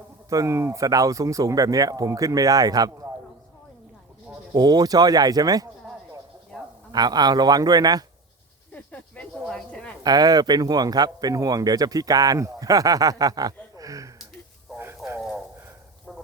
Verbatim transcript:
ต้นสะเดาสูงๆแบบนี้ผมขึ้นไม่ได้ครับโอ้ช่อใหญ่ใช่ไหมเอาเอาระวังด้วยนะเป็นห่วงใช่ไหมเออเป็นห่วงครับเป็นห่วงเดี๋ยวจะพิการ